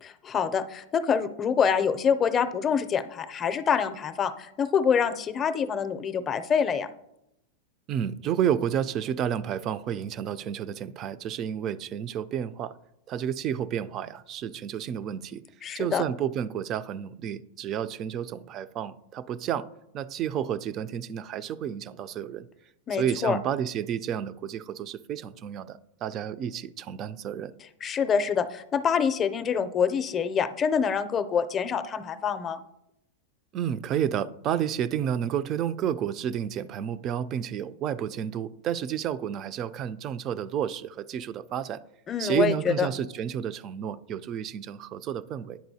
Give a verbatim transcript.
好的，那可如如果呀，有些国家不重视减排，还是大量排放，那会不会让其他地方的努力就白费了呀？嗯，如果有国家持续大量排放，会影响到全球的减排，这是因为全球变化，它这个气候变化呀是全球性的问题。是的，就算部分国家很努力，只要全球总排放它不降，那气候和极端天气呢还是会影响到所有人。所以像没错儿，巴黎协定这样的国际合作是非常重要的，大家要一起承担责任。是的，是的。那巴黎协定这种国际协议啊，真的能让各国减少碳排放吗？嗯，可以的。巴黎协定呢，能够推动各国制定减排目标，并且有外部监督，但实际效果呢，还是要看政策的落实和技术的发展。嗯，我协议呢，更像也觉得。是全球的承诺，有助于形成合作的氛围。